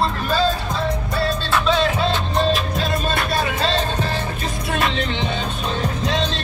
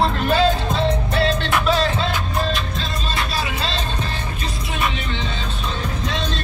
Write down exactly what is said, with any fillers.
(no speech)